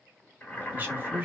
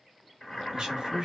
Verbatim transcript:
Je fui